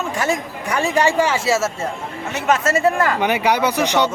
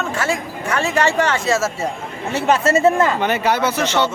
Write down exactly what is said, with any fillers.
খালি খালি গাই কয় আশি হাজার টাকা। আপনি কি বাচ্চা নিতেন না? মানে গাই বাছুর সব